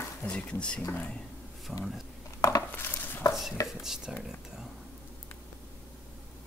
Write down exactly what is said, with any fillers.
As you can see, my phone is... Let's see if it started though.